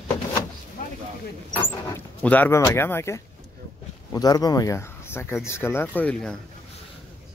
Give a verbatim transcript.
Udar bo'lmaganmi aka? Udar bo'lmagan. Saka diskalar qo'yilgan.